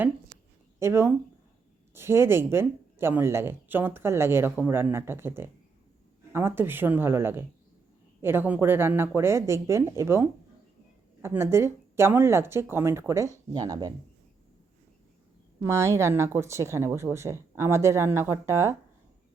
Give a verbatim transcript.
এবং খেয়ে দেখবেন কেমন লাগে। চমৎকার লাগে এরকম রান্নাটা খেতে, আমার তো ভীষণ ভালো লাগে। এরকম করে রান্না করে দেখবেন এবং আপনাদের কেমন লাগছে কমেন্ট করে জানাবেন। মাই রান্না করছে এখানে বসে বসে। আমাদের রান্নাঘরটা